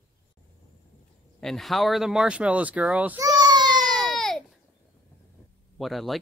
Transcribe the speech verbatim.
And how are the marshmallows, girls? Good! What I like